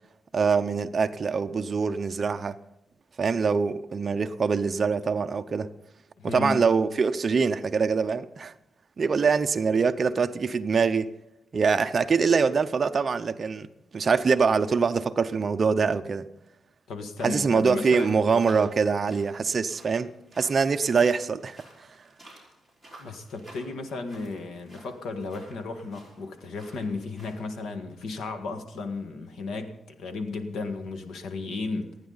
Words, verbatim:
آه، من الأكل أو بذور نزرعها، فاهم؟ لو المريخ قابل للزرع طبعا أو كده. وطبعا مم. لو في أكسجين احنا كده كده، فاهم؟ دي كلها يعني سيناريوهات كده بتقعد تيجي في دماغي. يا احنا أكيد إيه اللي هيودينا الفضاء طبعا، لكن مش عارف ليه بقى على طول بقعد أفكر في الموضوع ده أو كده. طب استنى، حاسس طب الموضوع فيه مثلا، مغامرة كده عالية، حاسس، فاهم؟ حاسس إن أنا نفسي ده يحصل. بس طب تيجي مثلا إيه، نفكر لو احنا رحنا واكتشفنا ان في هناك مثلا في شعب اصلا هناك غريب جدا ومش بشريين،